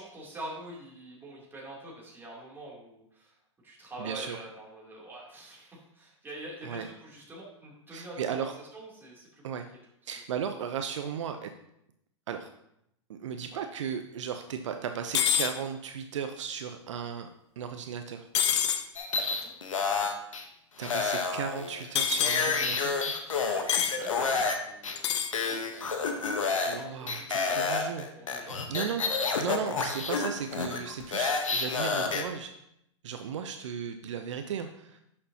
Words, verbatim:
ton cerveau, il bon, il peine un peu parce qu'il y a un moment où où tu Bien travailles, sûr. heu, en mode, heu, ouais, il y a il y a il y a des Ouais. trucs où justement, mmh, tenir une Mais alors conversation, c'est c'est plus ouais. compliqué. C'est Mais alors, rassure-moi, et alors, me dis pas Ouais. que genre tu es pas tu as passé quarante-huit heures sur un ordinateur? Tu as passé quarante-huit heures sur un ordinateur? Waouh, tu es courageux. Non, non, non, non, c'est pas ça, c'est que c'est plus j'admire le courage. Genre moi, je te dis la vérité, hein.